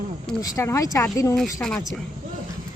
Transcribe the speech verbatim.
অনুষ্ঠান হয়, চার দিন অনুষ্ঠান আছে।